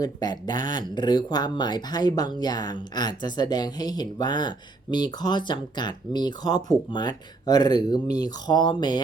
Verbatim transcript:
มืดแปดด้านหรือความหมายไพ่บางอย่างอาจจะแสดงให้เห็นว่ามีข้อจำกัดมีข้อผูกมัดหรือมีข้อแม้